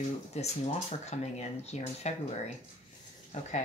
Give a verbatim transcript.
this new offer coming in here in February. Okay.